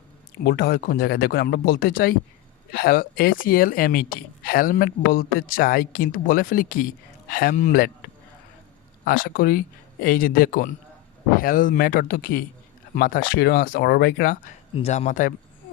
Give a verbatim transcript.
ভুলটা হয় কোন জায়গায় দেখুন, আমরা বলতে চাই হেল S E L M E টি হেলমেট বলতে চাই, কিন্তু বলে ফেলি কি হ্যামলেট। আশা করি এই যে দেখুন হেলমেট অর্থ কি মাথার শিরোনাল মোটর বাইকরা যা মাথায়